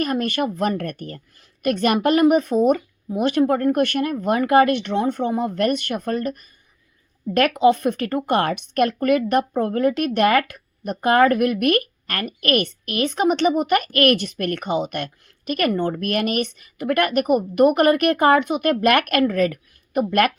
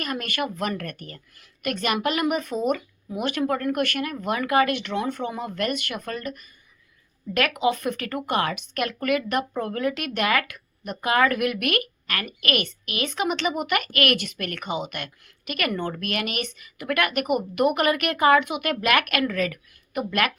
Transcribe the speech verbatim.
हमेशा वन रहती है। तो example number four most important question है, one card is drawn from a well shuffled deck of fifty to cards, calculate the probability that the card will be N S. S का मतलब होता है as, इस पे लिखा होता है, ठीक है, नॉट बी एन एस। तो बेटा देखो दो कलर के कार्ड्स होते हैं, ब्लैक एंड रेड, तो ब्लैक